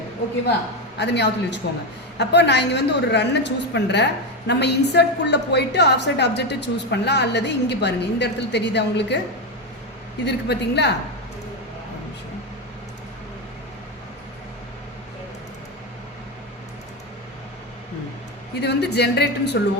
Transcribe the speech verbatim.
ஓகேவா, அதை ஞாபகத்தில் வச்சுக்கோங்க. அப்போ நான் இங்கே வந்து ஒரு ரன்னை சூஸ் பண்ணுறேன். நம்ம இன்சர்ட்குள்ளே போயிட்டு ஆஃப்செட் ஆப்ஜெக்டை சூஸ் பண்ணலாம். அல்லது இங்கே பாருங்கள், இந்த இடத்துல தெரியுதா உங்களுக்கு, இது இருக்குது பார்த்தீங்களா, இது வந்து ஜென்ரேட்னு சொல்லுவோம்.